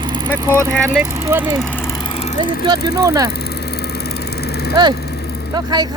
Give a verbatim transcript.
แมคโครแทนเล็กจวดนี่เล็กจวดอยู่นู่นน่ะเอ้ยแล้วใคร